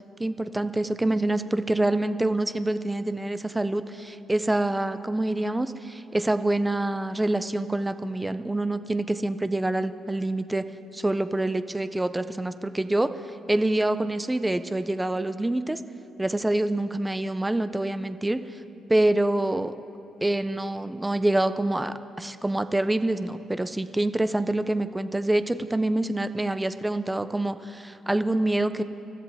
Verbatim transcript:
Qué importante eso que mencionas, porque realmente uno siempre tiene que tener esa salud, esa, ¿cómo diríamos? Esa buena relación con la comida. Uno no tiene que siempre llegar al al límite solo por el hecho de que otras personas, porque yo he lidiado con eso y de hecho he llegado a los límites. Gracias a Dios nunca me ha ido mal, no te voy a mentir, pero eh, no, no he llegado como a, como a terribles, no. Pero sí, qué interesante lo que me cuentas. De hecho, tú también mencionas, me habías preguntado como algún miedo que